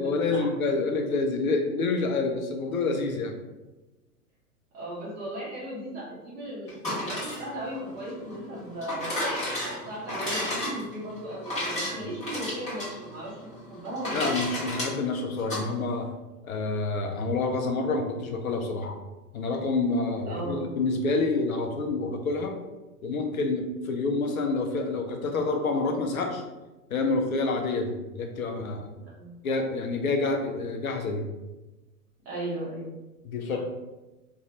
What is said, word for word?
هو لازم بقى اقول لك لازم نرجع عارف، بس الموضوع لذيذ يعني. اه بس والله حلو، دي س- دي من من الحاجات السهله قوي، وكويس ان انت ب- بتعرف تعملها. في برضو انا بس ماليش في الملوخيه المصري، معرفش انت بتحبها ولا لا لا؟ مش مش بحب النشوة بصراحة يعني. هما آه عملوها كذا مرة ما كنتش باكلها بصراحة. أنا رقم آه اه بالنسبة لي اللي على طول باكلها، وممكن في اليوم مثلا لو في لو كلتها تلات أربع مرات ما أزهقش، هي الملوخية العادية دي اللي هي بتبقى جا يعني جاية جا- جاهزة دي. ايوه ايوه. دي بصراحة.